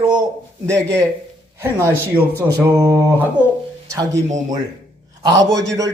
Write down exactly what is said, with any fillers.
로 내게 행하시옵소서 하고 자기 몸을 아버지를